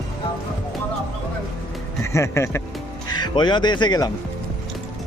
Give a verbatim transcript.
ওই জন্য তো এসে গেলাম।